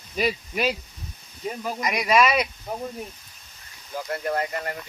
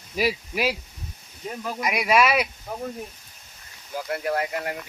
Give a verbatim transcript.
निघ निघ अरे जाय लोकांच्या बायकांना